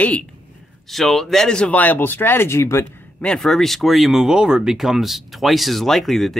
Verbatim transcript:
eight. So that is a viable strategy, but man, for every square you move over, it becomes twice as likely that they